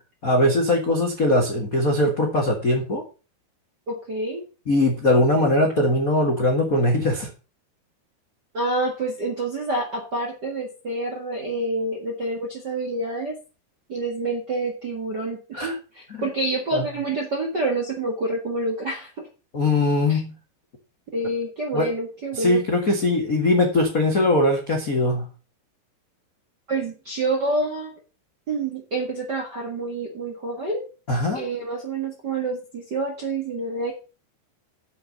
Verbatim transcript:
A veces hay cosas que las empiezo a hacer por pasatiempo Ok. y de alguna manera termino lucrando con ellas. Ah, pues entonces, a- aparte de ser, eh, de tener muchas habilidades, tienes mente de tiburón. Porque yo puedo tener muchas cosas, pero no se me ocurre cómo lucrar. Mm, Eh, qué bueno, bueno, qué sí, bueno. creo que sí. Y dime, tu experiencia laboral, ¿qué ha sido? Pues yo mm, empecé a trabajar muy, muy joven, Ajá, eh, más o menos como a los dieciocho diecinueve